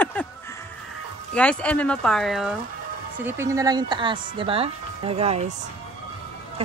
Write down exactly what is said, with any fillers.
Guys, M M Apparel. Silipin nyo na lang yung taas, diba? Uh, guys.